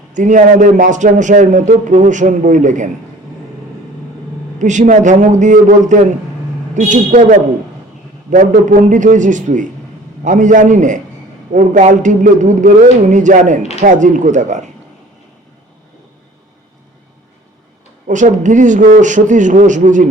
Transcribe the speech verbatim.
তিনি আমাদের মাস্টারমশাইয়ের মতো প্রহসন বই লেখেন। পিসিমা ধমক দিয়ে বলতেন, তুই চুপ কর বাবু, বড্ড পণ্ডিত হয়েছিস তুই, আমি জানি নে, ওর গাল টিপলে দুধ বেরোয়, উনি জানেন, ফাজিল কোথাকার। ওসব গিরিশ ঘোষ, সতীশ ঘোষ বুঝি